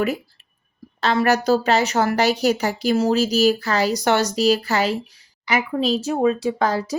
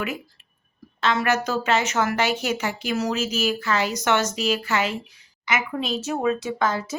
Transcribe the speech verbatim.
করি। আমরা তো প্রায় সন্ধ্যায় খেয়ে থাকি, মুড়ি দিয়ে খাই, সস দিয়ে খাই। এখন এই যে উল্টে পাল্টে